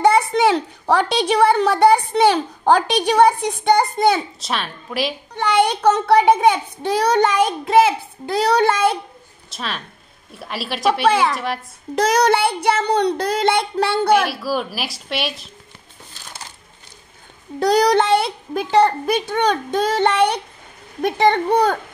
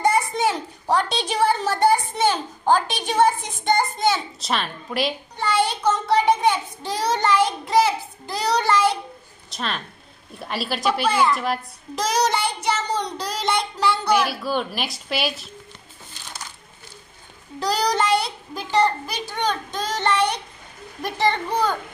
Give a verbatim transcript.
Brother's name? What is your mother's name? What is your sisters name? छान. पुढे. Like conquered grapes? Do you like grapes? Do you like? छान. अलीकडच्या पेजवरचे watch. Do you like jamun? Do you like mango? Very good. Next page. Do you like bitter beetroot? Do you like bitter good?